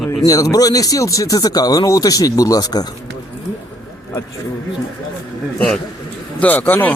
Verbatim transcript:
Ні, Збройних сил чи ТЦК? Ну, уточніть, будь ласка. Так. Так, а ну.